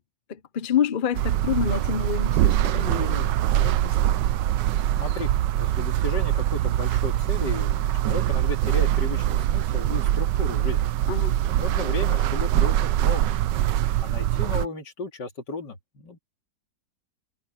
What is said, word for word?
Так почему ж бывает так трудно найти новые мечты, что мотивирует? Как ты думаешь? Смотри, вот для достижения какой-то большой цели человек иногда теряет привычный смысл и структуру жизни. Ага. Нужно время, чтобы привыкнуть к новому. А найти новую мечту часто трудно. Ну,